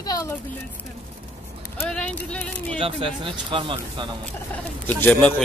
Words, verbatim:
de alabilirsin. Öğrencilerin niyetine. Hocam sesini çıkarma lütfen ama. Dur cebime koy.